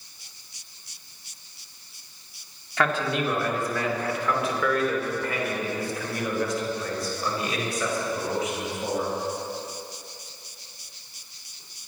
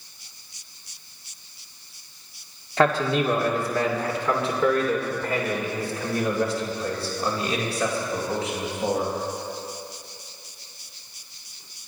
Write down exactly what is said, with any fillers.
Captain Nemo and his men had come to bury their companion in his communal resting place on the inaccessible ocean floor.